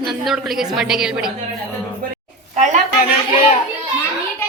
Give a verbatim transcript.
ನನ್ನ ನೋಡ್ಕೊಳ್ಳಿ ಗೈಸ್, ಬಡ್ಡೆಗೆ ಹೇಳ್ಬೇಡಿ.